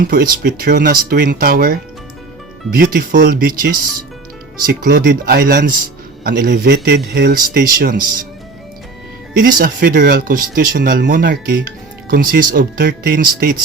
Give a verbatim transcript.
to its Petronas Twin Tower, beautiful beaches, secluded islands, and elevated hill stations. It is a federal constitutional monarchy, consists of thirteen states